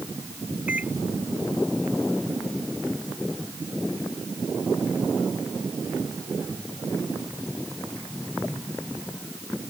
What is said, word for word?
(no speech)